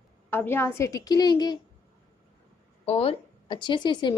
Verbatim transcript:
अब यहाँ से टिक्की लेंगे और अच्छे से इसे